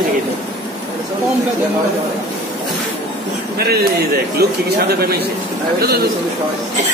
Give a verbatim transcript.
Look, he's had a benefit.